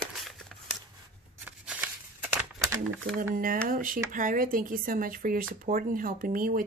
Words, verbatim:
And with the little note, She Pirate, thank you so much for your support and helping me with